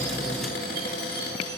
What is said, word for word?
(no speech)